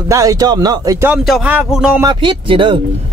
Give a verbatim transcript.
ได้ไอ้จอมเนาะไอ้จอมเจ้าพาพวกน้องมาพิษสิเด้อ